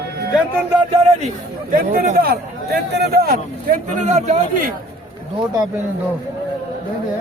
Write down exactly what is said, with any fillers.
तेंतुनदार जारेडी तेंतुनदार तेंतुनदार तेंतुनदार जाओ जी दो टापे ने दो